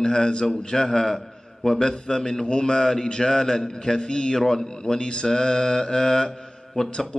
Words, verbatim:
منها زوجها وبث منهما رجالا كثيرا ونساء واتقوا